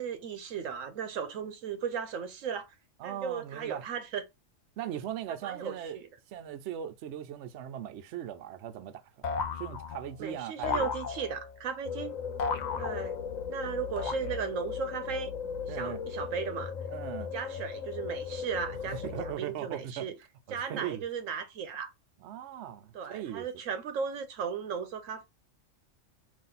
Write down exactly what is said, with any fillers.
是意识的啊，那手冲是不知道什么事了，但就它有它的。那你说那个像现在现在最有最流行的像什么美式这玩意儿，它怎么打出来？是用咖啡机啊？美式是用机器的咖啡机。对，那如果是那个浓缩咖啡，小一小杯的嘛，嗯，加水就是美式啦，加水加冰就美式，加奶就是拿铁啦。啊，对，它是全部都是从浓缩咖啡。